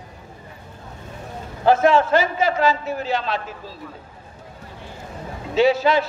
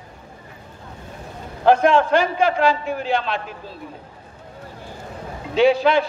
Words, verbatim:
असे असंख्य क्रांतीवीर या मातीतून दिले. देशा